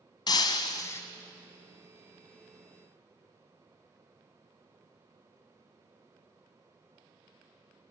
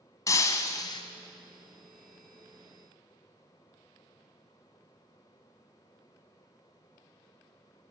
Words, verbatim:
(no speech)